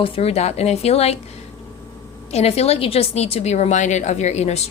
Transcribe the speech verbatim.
through that. And I feel like and I feel like you just need to be reminded of your inner strength.